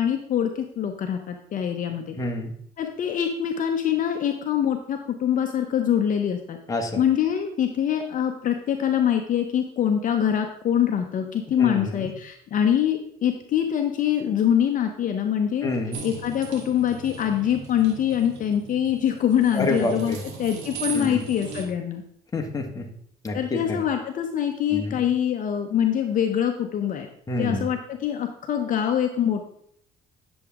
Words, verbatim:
आणि थोडकीच लोकं राहतात त्या एरियामध्ये. हं. तर ते एकमेकांशी ना एका मोठ्या कुटुंबासारखं जुडलेली असतात. असं. म्हणजे तिथे अ, प्रत्येकाला माहिती आहे की कोणत्या घरात कोण राहतं, किती माणसं आहे हं. आणि इतकी त्यांची जुनी नाती आहे ना, म्हणजे हं. एखाद्या कुटुंबाची आजी-पणजी आणि त्यांची जी कोण अरे आजी-आजोबा बापरे! असतात त्याची पण हं. माहिती आहे सगळ्यांना. तर ते नक्कीच, असं नक्कीच. वाटतच नाही की हं. काही अ, म्हणजे वेगळं कुटुंब आहे. ते असं हं. वाटतं की अख्खं गाव एक मोठं